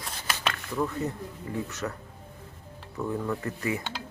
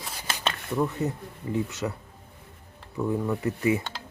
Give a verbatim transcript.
трохи ліпше повинно піти.